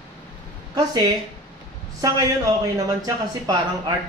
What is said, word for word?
Kasi, sa ngayon okay naman siya kasi parang art